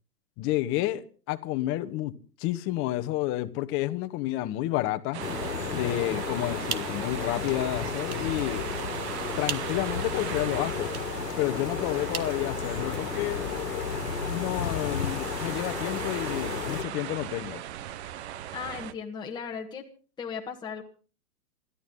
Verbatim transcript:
Llegué a comer muchísimo eso, eh, porque es una comida muy barata, eh, como decís, muy rápida de hacer y tranquilamente cualquiera lo hace. Pero yo no probé todavía hacerlo porque no me lleva tiempo y mucho tiempo no tengo. Ah, entiendo. Y la verdad que te voy a pasar